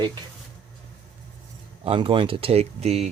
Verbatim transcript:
I'm going to take the